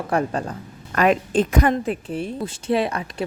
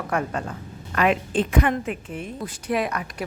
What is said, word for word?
সকালবেলা, আর এখান থেকেই কুষ্টিয়ায় আটকে